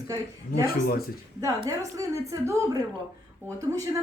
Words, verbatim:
Для, рослин, да, для рослини це добриво, о, тому що